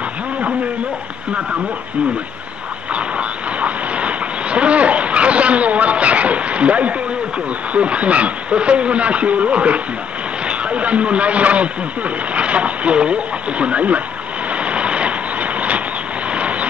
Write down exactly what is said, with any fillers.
じゅうろくめいの姿も見えました。この破産の終わった後、大統領庁スポークスマンホセイブ・ナシオルを別紙が会談の内容について発表を行いました。